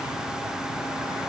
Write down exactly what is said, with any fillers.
(no speech)